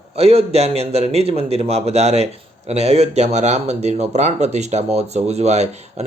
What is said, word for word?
અયોધ્યાની અંદર નિજ મંદિરમાં પધારે અને અયોધ્યામાં રામ મંદિરનો પ્રાણ પ્રતિષ્ઠા મહોત્સવ ઉજવાય અને